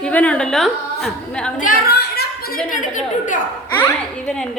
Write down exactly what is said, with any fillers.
ഇവനുണ്ടല്ലോ ഇവനുണ്ടല്ലോ ഇവൻ എൻ്റെ